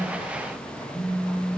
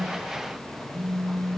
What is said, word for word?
(no speech)